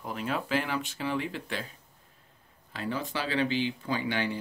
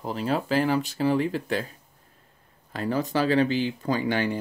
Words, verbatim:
holding up, and I'm just going to leave it there. I know it's not going to be zero point nine amps.